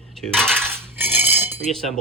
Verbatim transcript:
to reassemble